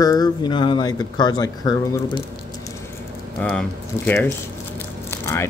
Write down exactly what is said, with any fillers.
curve. You know how like the cards like curve a little bit? Um, who cares? I